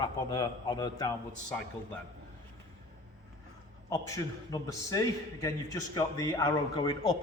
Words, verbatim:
on a, on a downward cycle then. Option number C, again, you've just got the arrow going up